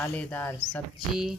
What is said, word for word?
मसालेदार सब्जी।